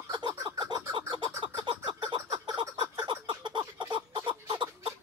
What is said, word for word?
(no speech)